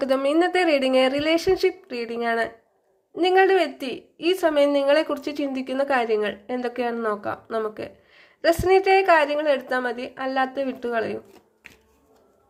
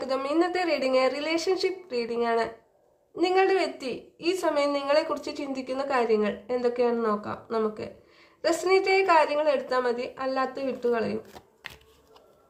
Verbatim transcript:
ഇന്നത്തെ reading relationship reading ആണ്. നിങ്ങളുടെ വ്യക്തി ഈ സമയം നിങ്ങളെക്കുറിച്ച് ചിന്തിക്കുന്ന കാര്യങ്ങൾ എന്തൊക്കെയാണെന്ന് നോക്കാം. നമുക്ക് റെസനേറ്റ് ആയ കാര്യങ്ങൾ എടുത്താൽ മതി, അല്ലാത്ത വിട്ടുകളയും.